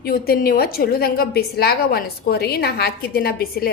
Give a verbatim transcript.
ಇವತ್ತಿನ ನೀವು ಚಲೋದಂಗ ಬಿಸಿಲಾಗ ಒಣಸ್ಕೋರಿ. ನಾ ಹಾಕಿದ್ದಿನ ಬಿಸಿಲು